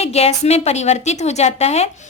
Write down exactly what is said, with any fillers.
gas में परिवर्तित हो जाता है